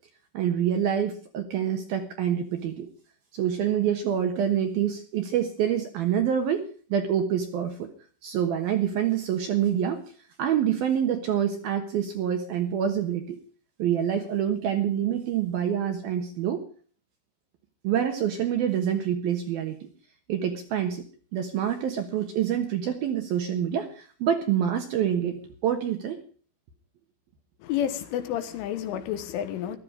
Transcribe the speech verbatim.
and real life uh, can stuck and repetitive. Social media show alternatives. It says there is another way that hope is powerful. So when I defend the social media, I am defending the choice, access, voice, and possibility. Real life alone can be limiting, biased, and slow, whereas social media doesn't replace reality, it expands it. The smartest approach isn't rejecting the social media, but mastering it. What do you think? Yes, that was nice what you said, you know.